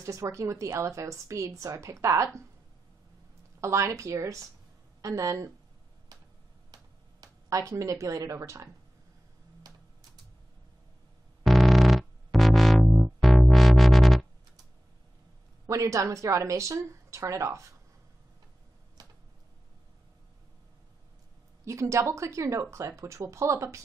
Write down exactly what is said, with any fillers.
just working with the L F O speed, so I pick that. A line appears, and then I can manipulate it over time. When you're done with your automation, turn it off. You can double click your note clip, which will pull up a